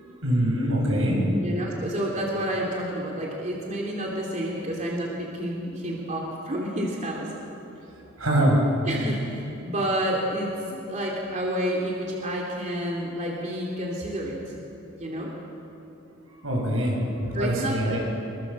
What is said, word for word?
Mm, okay. You know, so, so that's what I'm talking about. Like, it's maybe not the same because I'm not picking him up from his house, but it's like a way in which I can like be considerate, you know. Okay, So it's let's not see. Like,